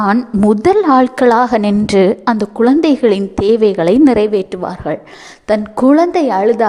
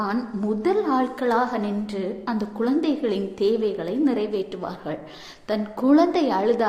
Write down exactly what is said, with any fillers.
நான் முதல் ஆட்களாக நின்று அந்த குழந்தைகளின் தேவைகளை நிறைவேற்றுவார்கள். தன் குழந்தை அழுதா